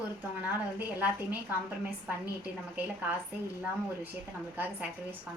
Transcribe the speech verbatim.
ஒருத்தவங்கனால வந்து எல்லாத்தையுமே காம்ப்ரமைஸ் பண்ணிட்டு நம்ம கையில் காசே இல்லாமல் ஒரு விஷயத்த நம்மளுக்காக சாக்ரிஃபைஸ் பண்ண